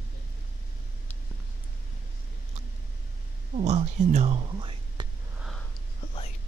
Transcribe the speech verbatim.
Well, you know, like, like